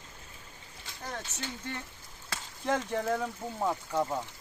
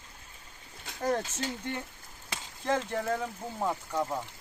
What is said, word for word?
Evet, şimdi gel gelelim bu matkaba.